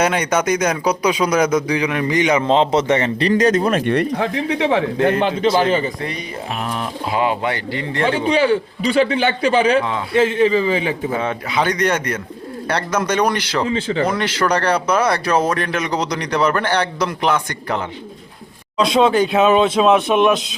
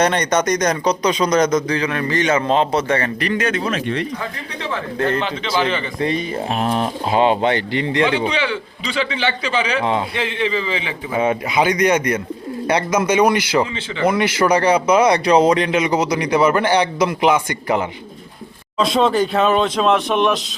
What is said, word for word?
নাই তাতেই দেন কত সুন্দর এদের দুইজনের মিল আর মহব্বত দেখেন। ডিম দিয়ে দিব নাকি ভাই? হ্যাঁ ডিম দিতে পারে, মা দুটো ভারী হয়ে গেছে এই। হ্যাঁ ভাই ডিম দিয়ে দিব, দুই চার দিন লাগতে পারে, এই এইভাবে লাগতে পারে। হাড়ি দিয়ে দেন একদম, তাহলে উনিশশো উনিশশো টাকায় আপনারা একজোড়া ওরিয়েন্টাল কবুতর নিতে পারবেন, একদম ক্লাসিক কালার। দর্শক এইখানে রয়েছে মাশাআল্লাহ